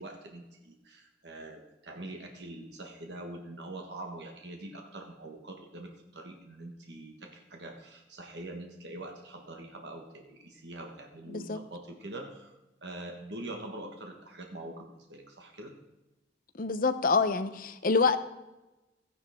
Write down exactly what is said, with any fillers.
وقت إن أنتِ آآ تعملي أكل الصحّي ده، وإن هو طعمه يعني هي دي الأكتر المعوقات قدّامِك في الطريق إن أنتِ تاكلي حاجة صحّية، إن أنتِ تلاقي وقت تحضّريها بقى وتقيسيها وتعملي بالضبط. وتضبّطي وكده، آآ دول يعتبروا أكتر حاجات معوّقة بالنسبة لِك، صح كده؟ بالضبط آه، يعني الوقت